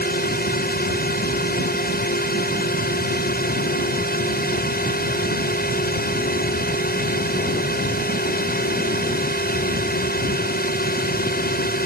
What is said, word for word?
(no speech)